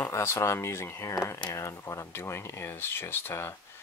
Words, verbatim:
That's what I'm using here, and what I'm doing is just uh,